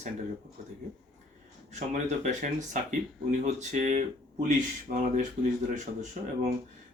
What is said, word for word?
সেন্টারের পক্ষ থেকে। সম্মানিত পেশেন্ট সাকিব, উনি হচ্ছে পুলিশ, বাংলাদেশ পুলিশ দলের সদস্য এবং